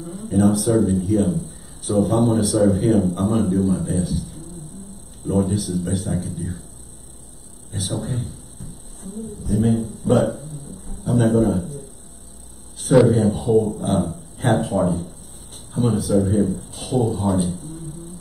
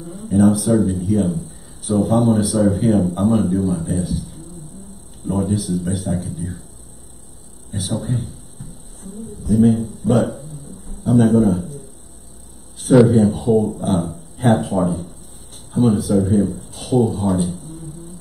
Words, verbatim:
and I'm serving him. So if I'm going to serve him, I'm going to do my best. Lord, this is the best I can do. It's okay. Amen. But I'm not going to serve him whole, uh, half-hearted. I'm going to serve him wholehearted.